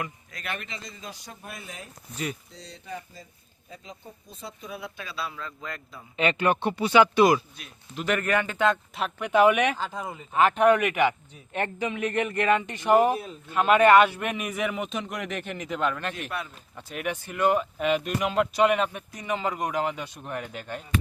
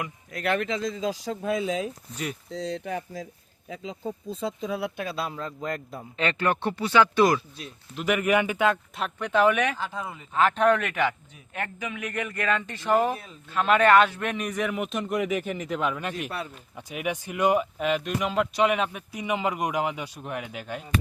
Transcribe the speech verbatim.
এই গাভিটা যদি দর্শক ভাই লেয় জি এটা আপনার এক লক্ষ পঁচাত্তর হাজার টাকা দাম রাখবো একদম এক লক্ষ পঁচাত্তর জি দুধের গ্যারান্টি থাকবে তাহলে আঠারো লিটার আঠারো লিটার জি একদম লিগ্যাল গ্যারান্টি সহ খামারে আসবে নিজের মতন করে দেখে নিতে পারবে নাকি? আচ্ছা এটা ছিল দুই নম্বর, চলেন আপনি তিন নম্বর গরুটা আমার দর্শক ভাইরে দেখায়।